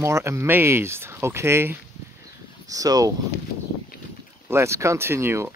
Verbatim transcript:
more amazed. Okay, so let's continue